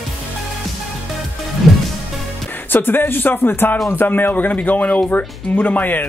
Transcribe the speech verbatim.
So today, as you saw from the title and thumbnail, we're going to be going over Muda Mayez.